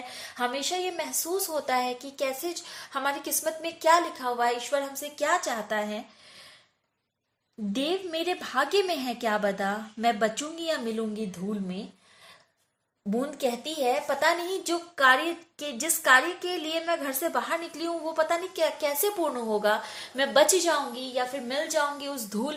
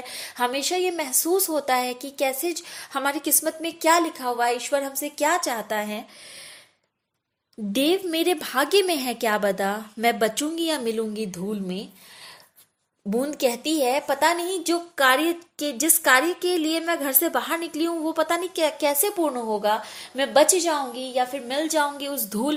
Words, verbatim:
हमेशा ये महसूस होता है कि कैसे हमारी किस्मत में क्या लिखा हुआ है, ईश्वर हमसे क्या चाहता है। देव मेरे भाग्य में है क्या बता, मैं बचूंगी या मिलूंगी धूल में। बूंद कहती है पता नहीं जो कार्य के जिस कार्य के लिए मैं घर से बाहर निकली हूँ वो पता नहीं क्या कैसे पूर्ण होगा, मैं बच जाऊंगी या फिर मिल जाऊंगी उस धूल